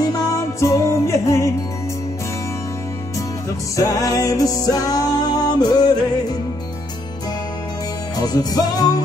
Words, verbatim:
niemand om je heen. Toch zijn we samen één. Als het van